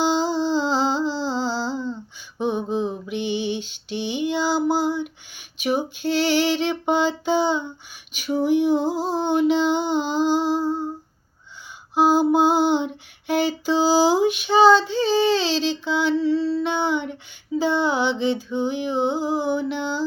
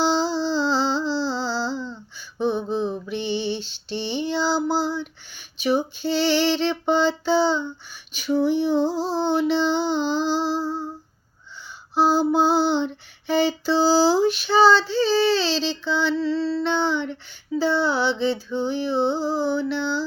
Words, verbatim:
ওগো বৃষ্টি আমার চোখের পাতা ছুঁয়ো না, আমার এত সাধের কান্নার দাগ ধুয়ো না।